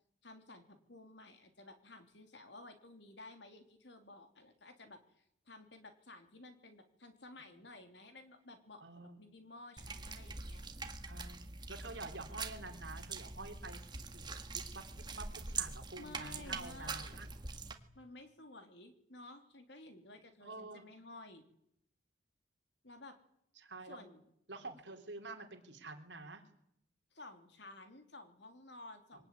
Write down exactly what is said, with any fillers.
ทำสารพระภูมิใหม่อาจจะแบบถามสินแสว่าไว้ตรงนี้ได้ไหมอย่างที่เธอบอกอ่ะแล้วก็อาจจะแบบทำเป็นแบบสารที่มันเป็นแบบทันสมัยหน่อยไหมให้มันแบบเหมาะกับแบบมินิมอลใช้ได้อย่างเงี้ยแล้วก็อย่าอย่าห้อยนั้นนะคืออย่าห้อยไปปุ๊บปั๊บปุ๊บปั๊บปุ๊บอ่านแล้วปุ๊บนะเข้านะมันไม่สวยเนาะฉันก็เห็นด้วยกับเธอฉันจะไม่ห้อยแล้วแบบใช่ส่วนแล้วของเธอซื้อมามันเป็นกี่ชั้นนะสองชั้นสองห้องนอนสอง